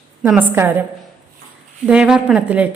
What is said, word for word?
നമസ്കാരം. ദേവാർപ്പണത്തിലേക്ക്